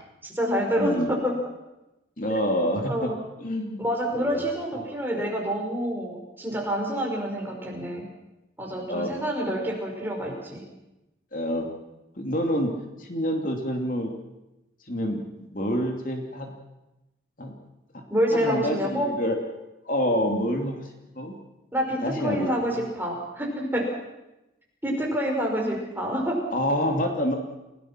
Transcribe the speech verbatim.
진짜 잘 들어줘. 어. 어. 맞아. 그런 그래. 시선도 어. 필요해. 내가 너무 진짜 단순하게만 생각했네. 맞아. 좀 어. 세상을 넓게 볼 필요가 있지. 어. 그 너는 십 년 더 젊어지면 뭘 제일 하, 하, 뭘 제일 하고 하고 나서 싶냐고? 일을 어, 뭘 하고 싶어? 나 비트코인 자신하고 사고 싶어? 싶어. 비트코인 사고 싶어. 아, 맞다.